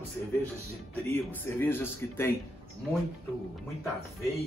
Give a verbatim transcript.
cervejas de trigo, cervejas que têm muito, muita aveia,